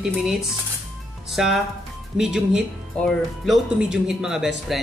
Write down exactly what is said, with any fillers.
minutes sa medium heat or low to medium heat mga best friend.